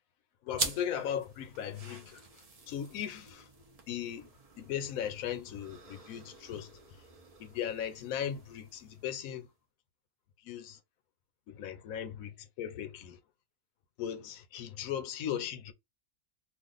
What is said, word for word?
we have been talking about brick by brick. So if the the person that is trying to rebuild trust, if there are ninety-nine bricks, if the person builds with ninety-nine bricks perfectly, but he drops he or she drops